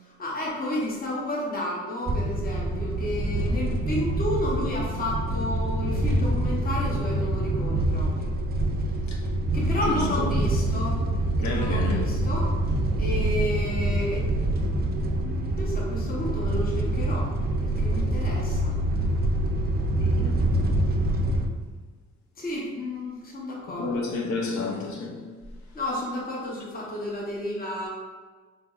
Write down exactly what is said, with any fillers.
Ah, ecco, vedi, stavo guardando per esempio che nel ventuno lui ha fatto il film documentario su Ennio Morricone proprio, che però non ho visto, che non ho visto, e questo a questo punto me lo cercherò perché mi interessa. Sì, mh, sono d'accordo. Può essere interessante, sì. No, sono d'accordo sul fatto della deriva